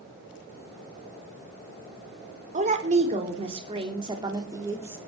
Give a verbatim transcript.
Oh, that legal, Miss Green, said one of the youths.